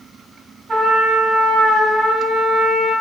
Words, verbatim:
(no speech)